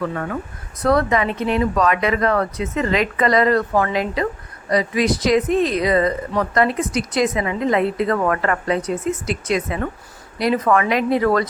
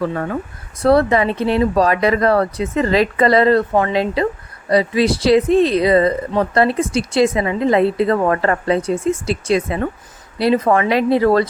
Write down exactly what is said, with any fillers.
కున్నాను. So దానికి నేను బార్డర్గా వచ్చేసి రెడ్ కలర్ ఫాండెంట్ ట్విస్ట్ చేసి మొత్తానికి స్టిక్ చేశానండి. లైట్గా వాటర్ అప్లై చేసి స్టిక్ చేశాను. నేను ఫాండెంట్ని రోల్